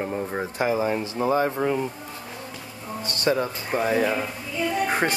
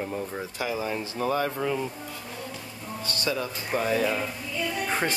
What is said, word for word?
I'm over at Ty Lines in the live room, set up by uh, Chris.